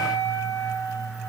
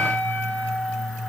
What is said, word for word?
(no speech)